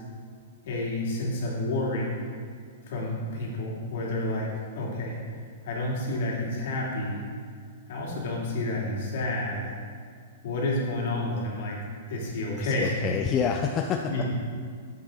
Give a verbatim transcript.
a sense of worry from people where they're like, okay, I don't see that he's happy. I also don't see that he's sad. What is going on with him? Like, is he Is he okay? okay? Yeah.